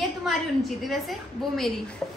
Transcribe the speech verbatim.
ये तुम्हारी होनी चाहिए थी वैसे, वो मेरी।